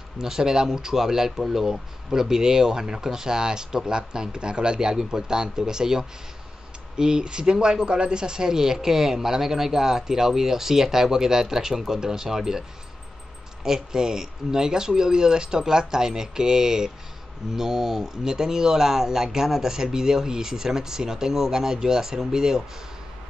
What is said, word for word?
no se me da mucho hablar por, lo, por los videos, al menos que no sea Stock Lap Time, que tenga que hablar de algo importante o qué sé yo. Y si tengo algo que hablar de esa serie, y es que, málame que no haya tirado videos. Sí, esta época de Traction Control, no se me olvida. Este, no haya subido video de Stock Lap Time, es que no, no he tenido las la ganas de hacer videos. Y sinceramente, si no tengo ganas yo de hacer un video,